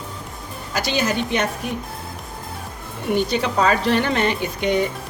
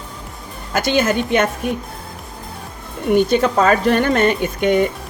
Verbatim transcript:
अच्छा, ये हरी प्याज की नीचे का पार्ट जो है ना, मैं इसके